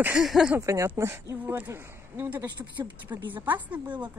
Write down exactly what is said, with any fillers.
Понятно. И вот, ну вот это, чтобы все типа безопасно было.